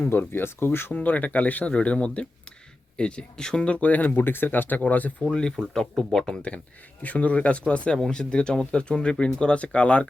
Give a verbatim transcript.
সুন্দর ভিউয়ার্স, খুবই সুন্দর একটা কালেকশন রেডের মধ্যে। এই যে কি সুন্দর করে এখানে বুটিক্সের কাজটা করা আছে, fully full top to bottom দেখেন কি সুন্দর করে কাজ করা আছে এবং নিচের দিকে চমৎকার চুনরি প্রিন্ট করা আছে। কালার